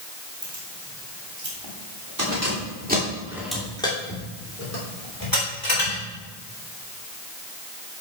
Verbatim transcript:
(no speech)